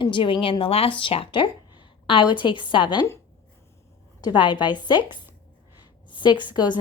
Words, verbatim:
doing in the last chapter, I would take seven, divide by six. six goes